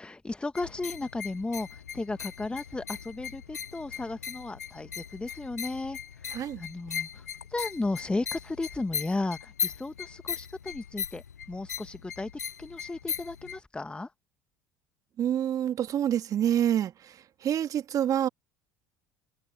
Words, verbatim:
忙しい中でも手がかからず遊べるペットを探すのは大切ですよね。はい。あの、普段の生活リズムや理想の過ごし方についてもう少し具体的に教えていただけますか？うーんと、そうですね。平日は